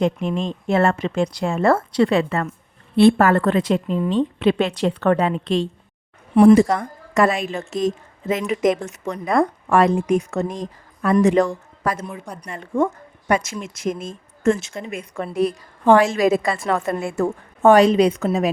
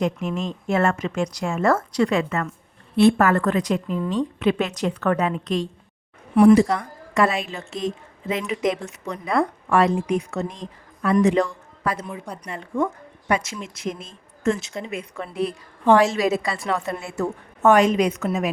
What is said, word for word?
చట్నీని ఎలా ప్రిపేర్ చేయాలో చూసేద్దాం. ఈ పాలకూర చట్నీని ప్రిపేర్ చేసుకోవడానికి ముందుగా కళాయిలోకి రెండు టేబుల్ స్పూన్ల ఆయిల్ని తీసుకొని అందులో పదమూడు పద్నాలుగు పచ్చిమిర్చిని తుంచుకొని వేసుకోండి. ఆయిల్ వేడెక్కాల్సిన అవసరం లేదు. ఆయిల్ వేసుకున్న వెంటనే